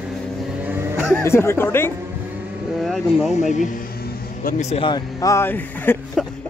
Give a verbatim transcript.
Is it recording? Uh, I don't know, maybe. Let me say hi. Hi.